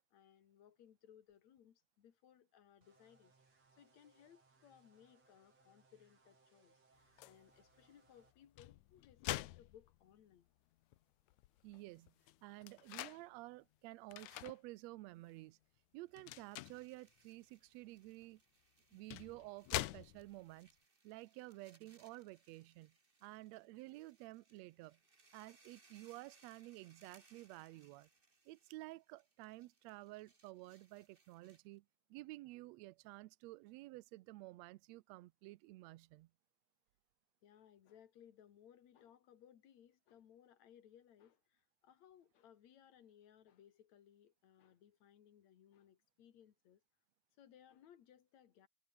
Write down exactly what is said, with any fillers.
and walking through the rooms before uh, deciding. So it can help uh, make a confident uh, choice, and especially for people who hesitate to book online. Yes, and V R are- can also preserve memories. You can capture a three hundred sixty degree video of special moments like a wedding or vacation and relive them later as if you are standing exactly where you are. It's like time travel powered by technology, giving you a chance to revisit the moments you complete immersion. Yeah, exactly. The more we talk about these, the more I realize uh, how uh, V R and A R are basically uh, defining the human experiences. So they are not just a gap.